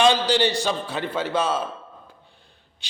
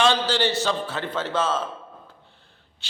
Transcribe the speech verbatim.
जानते नहीं सब घर परिवार